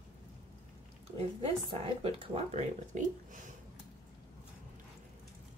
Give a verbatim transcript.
if this side would cooperate with me.